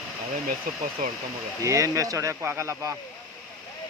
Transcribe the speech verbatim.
ಅದೇ mess pus ಹೊಡ್ಕೊಂಬೋಗ ಏನು mess ಹೊಡ್ಯಕ್ಕೂ ಆಗಲ್ಲಪ್ಪ.